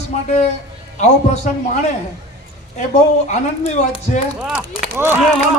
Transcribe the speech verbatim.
માટે આવો પ્રસંગ માણે એ બહુ આનંદની વાત છે।